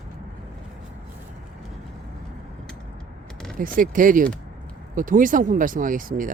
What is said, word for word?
백색 대륜 동일 상품 발송하겠습니다.